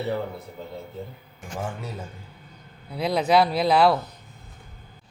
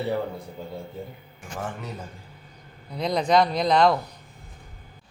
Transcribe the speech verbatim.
જવાનું છે પાછા અત્યારે વાર નહીં લાગે વહેલા જાવ ને વહેલા આવો